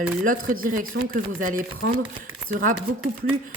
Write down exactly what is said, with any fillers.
L'autre direction que vous allez prendre sera beaucoup plus